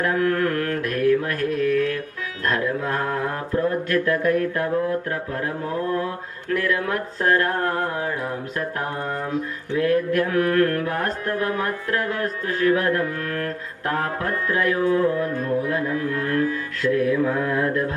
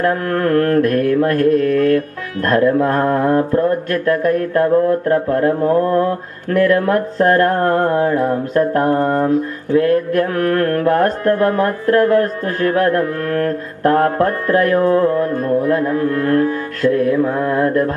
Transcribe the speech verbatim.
धीमहि धर्मः प्रोज्झितकैतवोऽत्र परमो निर्मत्सराणां सतां वेद्यं वास्तवमत्र वस्तु शिवदं तापत्रयोन्मूलनं श्रीमद्